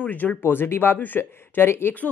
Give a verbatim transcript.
result positive આવ્યું છે, જ્યારે એકસો